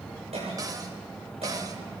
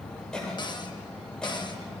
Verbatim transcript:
(no speech)